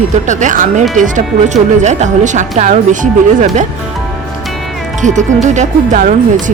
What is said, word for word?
ভিতরটাতে আমের টেস্টটা পুরো চলে যায়, তাহলে স্বাদটা আরও বেশি বেড়ে যাবে। খেতে কিন্তু এটা খুব দারুণ হয়েছিল।